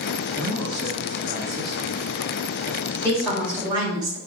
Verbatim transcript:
Tenemos circunstancias. These are not alignments.